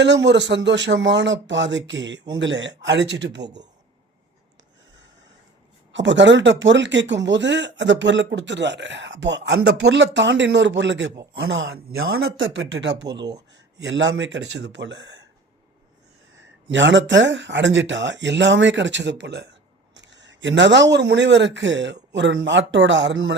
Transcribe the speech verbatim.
மேலும் ஒரு சந்தோஷமான பாதைக்கு உங்களை அழைச்சிட்டு போகும். அப்போ கடவுள்கிட்ட பொருள் கேட்கும்போது அந்த பொருளை கொடுத்துட்றாரு. அப்போ அந்த பொருளை தாண்டி இன்னொரு பொருளை கேட்போம். ஆனால் ஞானத்தை பெற்றுட்டா போதும், எல்லாமே கிடைச்சது போல. ஞானத்தை அடைஞ்சிட்டா எல்லாமே கிடைச்சது போல. என்னதான் ஒரு முனிவருக்கு ஒரு நாட்டோட அரண்மனை